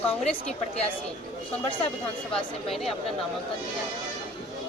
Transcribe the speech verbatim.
कांग्रेस की प्रत्याशी सोनबरसा विधानसभा से मैंने अपना नामांकन दिया है।